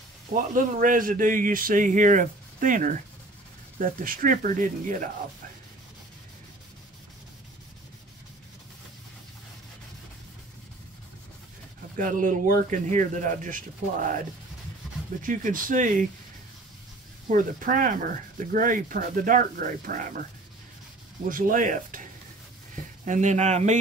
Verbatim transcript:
what little residue you see here of thinner that the stripper didn't get off. I've got a little work in here that I just applied, but you can see where the primer, the gray, the dark gray primer, was left, and then I immediately